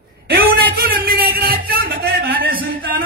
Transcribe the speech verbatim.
እውነቱን የሚነግራቸው በተለይ ባለስልጣናት